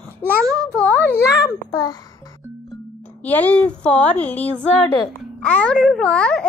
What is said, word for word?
L for lamp. L for lizard. L for